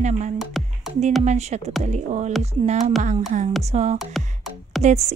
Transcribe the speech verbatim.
naman, hindi naman siya totally all na maanghang. So, let's